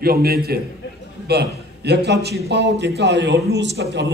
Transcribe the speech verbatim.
有没得，不，也看情报，也看有路是个条路。